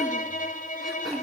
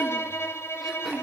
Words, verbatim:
(no speech)